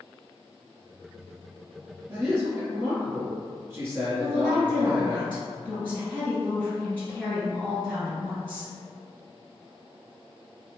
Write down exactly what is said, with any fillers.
"That is quite remarkable," she said, and Well, thought a Dad did all moment. right, but it was a heavy load for him to carry them all down at once.